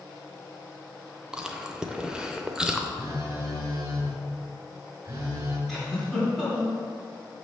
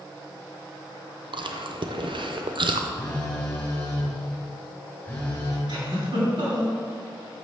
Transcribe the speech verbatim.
(no speech)